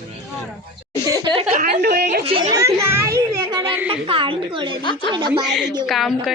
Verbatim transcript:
কাম